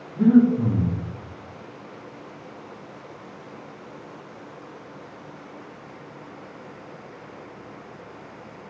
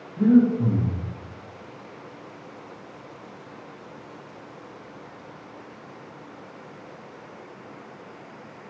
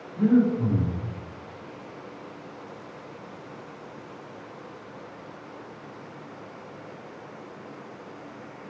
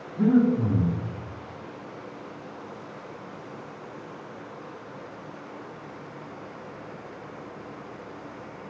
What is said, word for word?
Hmm.